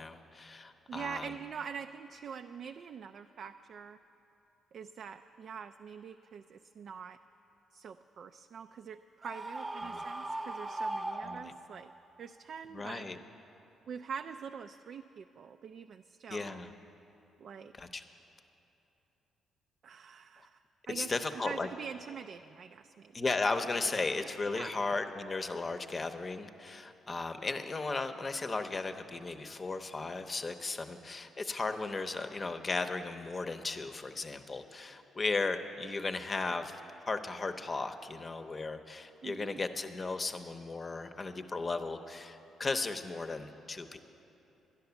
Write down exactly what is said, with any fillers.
know? Yeah, and, you Um know, and I think too and maybe another factor is that yeah, is maybe 'cause it's not so personal 'cause they're private in a sense 'cause there's so many of Right. us, like, there's ten, but Right. we've had as little as three people, but even still, Yeah. like Gotcha. I It's guess it difficult, sometimes it like could be intimidating, I guess, maybe. Yeah, I was gonna say, it's really hard when there's a large gathering, um, and, you know, when I when I say large gathering, it could be maybe four, five, six, seven. It's hard when there's a, you know, a gathering of more than two, for example, where you're gonna have heart-to-heart talk, you know, where you're gonna get to know someone more on a deeper level 'cause there's more than two pe